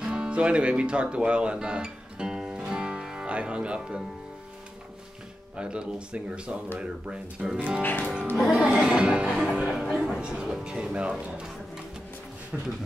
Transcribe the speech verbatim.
So anyway, we talked a while, and uh, I hung up, and my little singer-songwriter brain started. This is what came out.